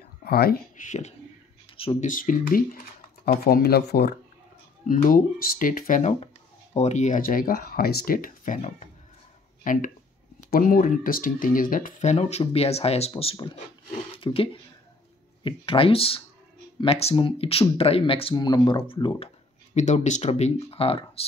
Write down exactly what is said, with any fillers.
I shell. So this will be a formula for low state fan out और ये आ जाएगा high state fan out. And one more interesting thing is that fan out should be as high as possible क्योंकि it drives maximum, it should drive maximum number of load without disturbing our